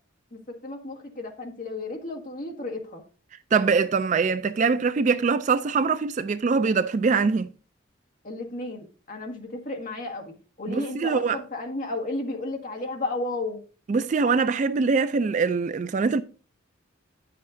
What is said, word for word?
مستسلمه في مخي كده، فانت لو يا ريت لو تقولي لي طريقتها. طب طب ما إيه، بتاكليها بالفراخ بياكلوها بصلصه حمرا، في بس- بياكلوها بيضه، بتحبيها انهي؟ الاتنين، انا مش بتفرق معايا قوي. قولي لي انت بصي اشطر هو في انهي، او ايه اللي بيقولك عليها بقى واو. بصي هو انا بحب اللي هي في ال- ال- الصينيه